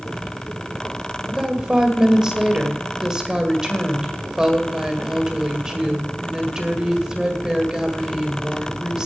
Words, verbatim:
About five minutes later, this guy returned, followed by an elderly Jew in a dirty, threadbare gabardine worn